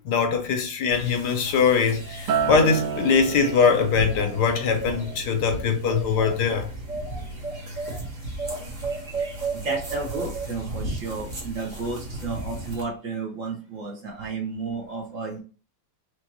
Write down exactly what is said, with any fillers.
The art of history and human stories. Why these places were abandoned? What happened to the people who were there? That's a good uh, for sure. The ghosts uh, of what uh, once was. I am more of a